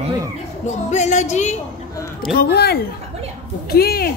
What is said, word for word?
Not bad lah, Ji. Kawal. Okey.